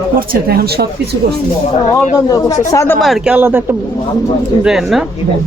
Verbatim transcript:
করছে এখন সবকিছু করছে অর্গান করছে সাদা আর কি আলাদা একটা ব্র্যান্ড না